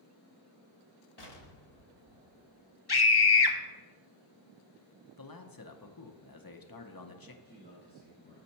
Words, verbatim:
The lad set up a hoop as they started on the chain.